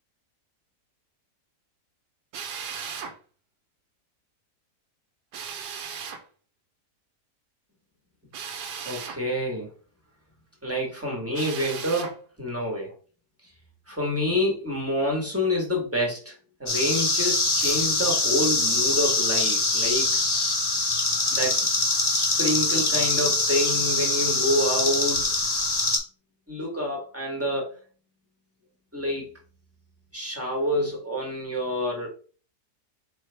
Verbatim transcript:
Okay. Like for me, winter, no way. For me, monsoon is the best. Rain just changed the whole mood of life. Like that sprinkle kind of thing when you go out, look up, and the like showers on your